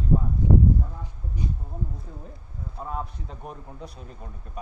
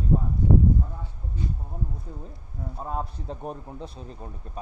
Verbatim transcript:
राष्ट्रपति भवन होते हुए और आप सीधा गौरीकुंड सूर्यकुंड के पास